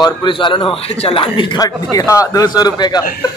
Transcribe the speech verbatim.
और पुलिस वालों ने हमारे चालान भी काट दिया दो सौ रुपए का।